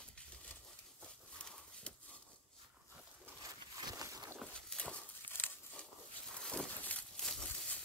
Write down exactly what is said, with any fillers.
(no speech)